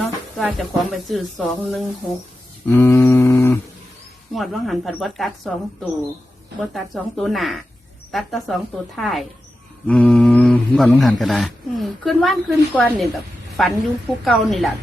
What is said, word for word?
ก็จะของไปซื้อสองหนึ่งหกอืมงวดว่างหันผัดวัดตัดสองตัววัดตัดสองตัวหนาตัดตัดสองตัวท้ายอืมงวดว่างหันก็ได้อืมขึ้นว่านขึ้นกวนนี่แบบฝันอยู่ผู้เก่านี่แหละ